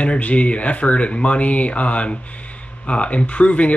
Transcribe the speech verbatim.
energy and effort and money on uh, improving